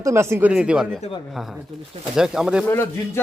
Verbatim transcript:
তো ম্যাচিং করে নিতে পারবে। হ্যাঁ হ্যাঁ আচ্ছা আমাদের